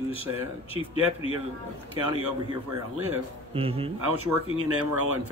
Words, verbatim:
was uh, chief deputy of, of the county over here where I live. Mm-hmm. I was working in Amarillo. In